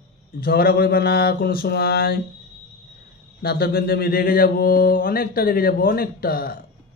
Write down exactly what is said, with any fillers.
ঝগড়া করবে না কোনো সময়, না তো কিন্তু আমি রেগে যাব, অনেকটা রেগে যাব, অনেকটা।